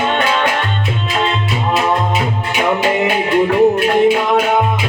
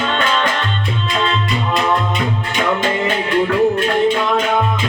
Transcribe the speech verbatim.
તમે ગુરુજી મારા